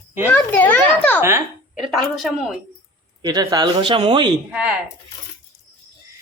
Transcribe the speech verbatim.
হ্যাঁ এটা তাল ঘষা মই। এটা তাল ঘষা মই? হ্যাঁ।